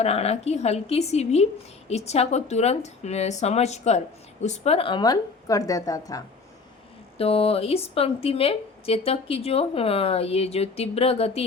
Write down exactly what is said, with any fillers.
राणा की हल्की सी भी इच्छा को तुरंत समझकर उस पर अमल कर देता था। तो इस पंक्ति में चेतक की जो ये जो तीव्र गति